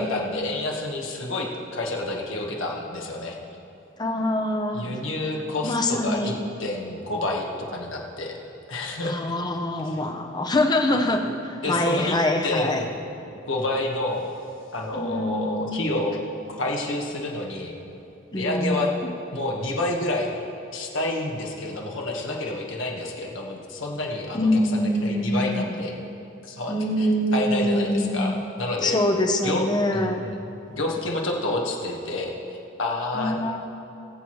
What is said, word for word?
なんで円安にすごい会社が打撃を受けたんですよね。あ輸入コストが いってんごばいとかになって、ああ、まあ。でそのはいはいはい。いってんごばいの、あうのーん。費用を回収するのにう値上げはん。もうにばいぐらいしたいんですけれども、本来しなければいけないんですけれども、そんなにあうのお客さんがいきなりん。にばいになって変うわって買えないじゃないですん。か。なのそうで、ですよ業、うね。ん、業績もちょっと落ちてて、ああ